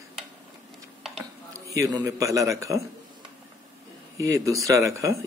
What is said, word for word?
ये उन्होंने पहला रखा, ये दूसरा रखा,